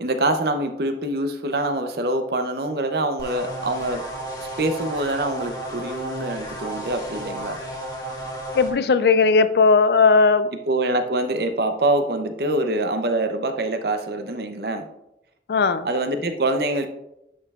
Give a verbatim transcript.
இந்த காச நம்ம இப்டி இப்டி யூஸ்ஃபுல்லா நம்ம செலவு பண்ணணுங்கிறத அவங்க அவங்க பேசும்போது தானே அவங்களுக்கு புரியும்னு எனக்கு தோணுது. அப்டி இல்லைங்களா? எப்படி சொல்றீங்க நீங்க இப்போ அ இப்போ எனக்கு வந்து இப்ப அப்பாவுக்கு வந்துட்டு ஒரு அம்பதாயிரம் ரூபா கையில காசு வருதுன்னு வைங்களேன். ஆ. அது வந்துட்டு குழந்தைங்க